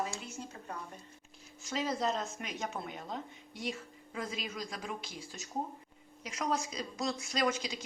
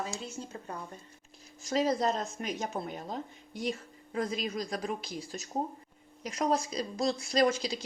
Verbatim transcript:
Різні приправи. Сливи зараз ми, я помила, їх розріжу, заберу кісточку. Якщо у вас будуть сливочки такі